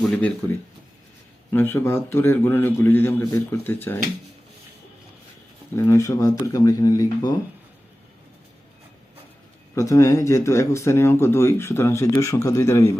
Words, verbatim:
গুলি বের করি। নয়শো বাহাত্তরের গুণনীয়কগুলি যদি আমরা বের করতে চাই তাহলে নয়শো বাহাত্তরকে আমরা এখানে লিখব। প্রথমে যেহেতু একক স্থানীয় অঙ্ক দুই, সুতরাং সে জোড় সংখ্যা দুই দ্বারা বিভাজ্য।